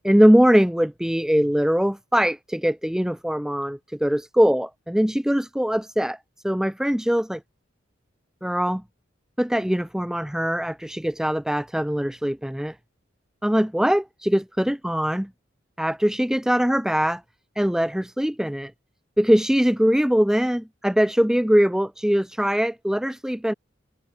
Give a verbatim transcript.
In the morning would be a literal fight to get the uniform on to go to school, and then she'd go to school upset. So my friend Jill's like, "Girl, put that uniform on her after she gets out of the bathtub and let her sleep in it." I'm like, "What?" She goes, "Put it on after she gets out of her bath and let her sleep in it because she's agreeable then. I bet she'll be agreeable." She goes, "Try it, let her sleep in."